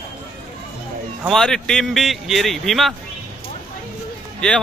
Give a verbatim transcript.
हमारी टीम भी ये रही भीमा, ये